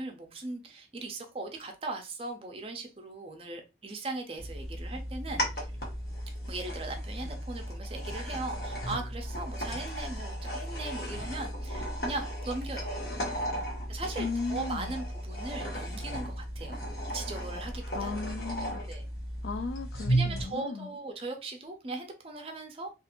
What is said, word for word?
뭐 무슨 일이 있었고 어디 갔다 왔어 뭐 이런 식으로 오늘 일상에 대해서 얘기를 할 때는 뭐 예를 들어 남편이 핸드폰을 보면서 얘기를 해요. 아 그랬어? 뭐 잘했네 뭐 잘했네 뭐 이러면 그냥 넘겨요. 사실 음. 더 많은 부분을 넘기는 것 같아요. 지적을 하기보다는. 아. 네. 아 왜냐면 그러시구나. 저도 저 역시도 그냥 핸드폰을 하면서